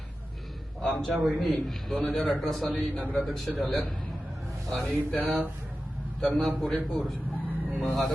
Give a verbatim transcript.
आमच्या वहिनी दोन हजार अठरा साली नगराध्यक्ष झाल्यात आणि त्या त्यांना पुरेपूर